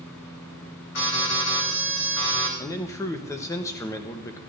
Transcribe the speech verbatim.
And in truth, this instrument would